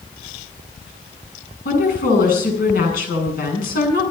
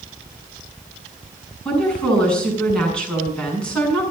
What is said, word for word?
Wonderful or supernatural events are not